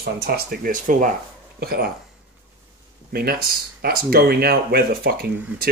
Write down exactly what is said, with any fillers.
Fantastic, this, feel that, look at that. I mean, that's that's mm. going out weather fucking material.